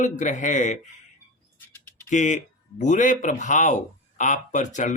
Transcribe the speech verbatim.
ग्रह के बुरे प्रभाव आप पर चल